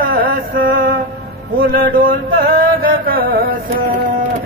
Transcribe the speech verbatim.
फुल डोलता गकास